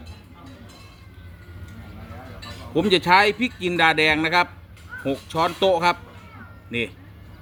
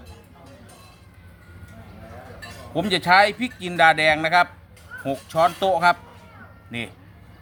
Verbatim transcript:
ผมจะใช้พริกจินดาแดงนะครับหกช้อนโต๊ะครับนี่